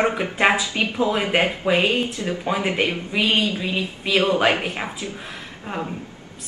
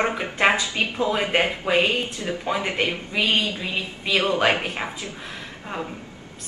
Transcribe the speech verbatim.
could touch people in that way to the point that they really, really feel like they have to um,